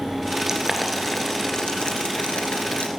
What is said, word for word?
(no speech)